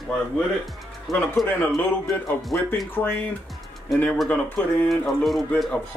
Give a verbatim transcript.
Right with it. We're gonna put in a little bit of whipping cream, and then we're gonna put in a little bit of